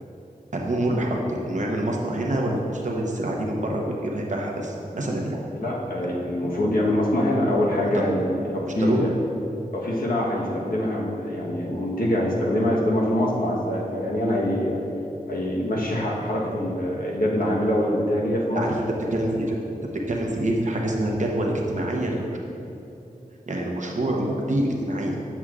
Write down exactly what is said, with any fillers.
أقوم ملحق إنه يعمل مصنع هنا والّا تستورد السلعة دي من برّه وتجيبها يبيعها بس؟ مثلًا يعني. لأ، المفروض يعمل مصنع هنا أول حاجة. لو في اشتروه. لو في سلعة هيستخدمها يعني منتجة هيستخدمها يستخدمها في المصنع ثانيًا هي هيمشّي ح حركة ال إيجاد العاملة والإنتاجية في مصر. عارف أنت بتتكلم في إيه ده؟ أنت بتتكلم في إيه؟ في حاجة اسمها الجدوى الاجتماعية للمشروع. يعني المشروع له قيمة اجتماعية.